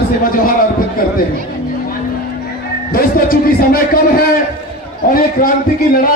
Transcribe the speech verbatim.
सेवा जोहार अर्पित करते हैं। दोस्तों, चूंकि समय कम है और ये क्रांति की लड़ाई